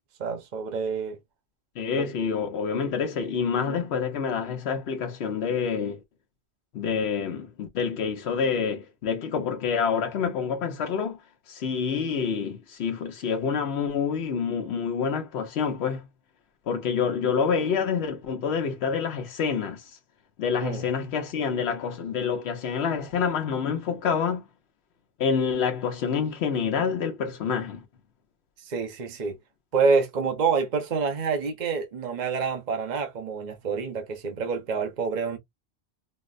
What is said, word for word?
O sea, sobre... Sí, lo- sí, o- obvio me interesa. Y más después de que me das esa explicación de, de, del que hizo de, de Kiko, porque ahora que me pongo a pensarlo, sí, sí, fue- sí es una muy, muy, muy buena actuación, pues, porque yo, yo lo veía desde el punto de vista de las escenas, de las Ujú. escenas que hacían, de la cosa, de lo que hacían en las escenas, más no me enfocaba en la actuación en general del personaje. Sí, sí, sí. Pues como todo, hay personajes allí que no me agradan para nada, como Doña Florinda, que siempre golpeaba al pobre